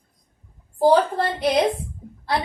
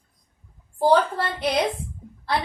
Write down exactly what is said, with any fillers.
Fourth one is